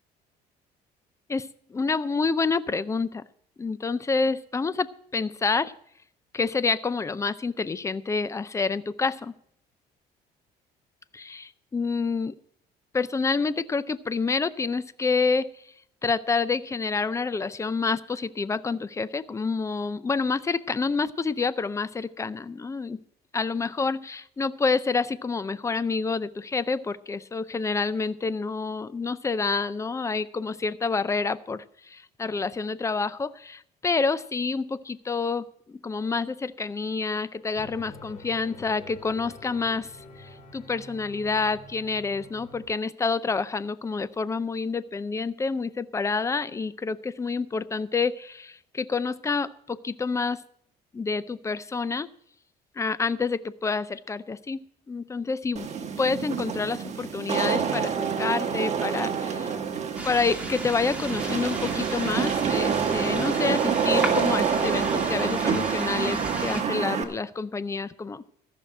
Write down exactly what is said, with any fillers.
Es una muy buena pregunta. Entonces, vamos a pensar qué sería como lo más inteligente hacer en tu caso. Mm, Personalmente creo que primero tienes que tratar de generar una relación más positiva con tu jefe, como, bueno, más cercana, no más positiva, pero más cercana, ¿no? A lo mejor no puedes ser así como mejor amigo de tu jefe, porque eso generalmente no, no se da, ¿no? Hay como cierta barrera por la relación de trabajo, pero sí un poquito como más de cercanía, que te agarre más confianza, que conozca más tu personalidad, quién eres, ¿no? Porque han estado trabajando como de forma muy independiente, muy separada, y creo que es muy importante que conozca un poquito más de tu persona uh, antes de que pueda acercarte así. Entonces, si puedes encontrar las oportunidades para acercarte, para, para que te vaya conociendo un poquito más, este, no sé, asistir como a esos eventos que a veces son opcionales, que hacen las, las compañías como